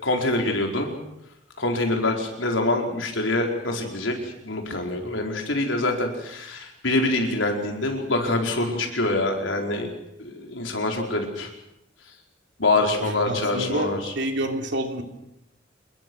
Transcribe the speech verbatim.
konteyner geliyordu. Konteynerler ne zaman müşteriye nasıl gidecek bunu planlıyordum. Ve müşteriyle zaten birebir ilgilendiğinde mutlaka bir sorun çıkıyor ya. Yani insanlar çok garip. Bağırışmalar, çağrışmalar. Şeyi görmüş oldun.